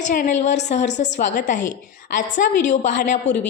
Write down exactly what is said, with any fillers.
चॅनलवर सहर्ष स्वागत आहे। आजचा व्हिडिओ पाहण्यापूर्वी